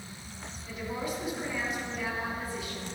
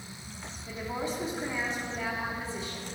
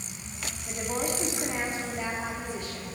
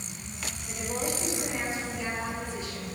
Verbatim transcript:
The voice is pronounced without opposition.